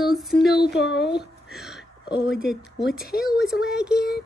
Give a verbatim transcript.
Snowball. Oh, that what tail was wagging?